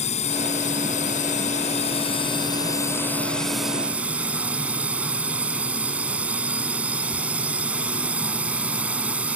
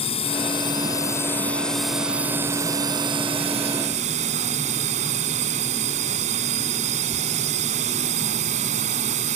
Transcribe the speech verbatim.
(no speech)